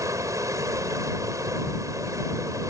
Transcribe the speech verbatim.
(no speech)